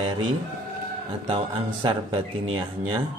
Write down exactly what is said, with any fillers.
atau angsar batiniahnya